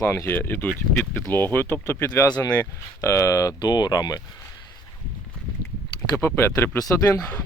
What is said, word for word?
шланги йдуть під підлогою, тобто підв'язані до рами. КПП три плюс один,